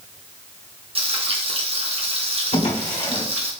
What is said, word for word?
(no speech)